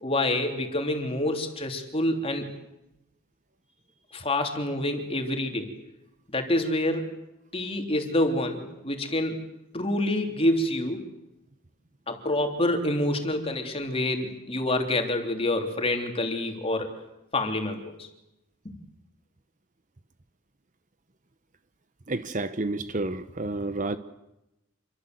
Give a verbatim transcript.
why becoming more stressful and fast moving every day. That is where tea is the one which can truly gives you a proper emotional connection when you are gathered with your friend, colleague, or family members. Exactly, mister Uh, Raj.